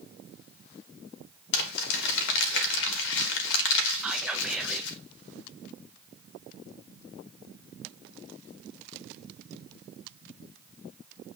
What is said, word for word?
I can feel it.